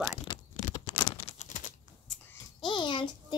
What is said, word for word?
fun. And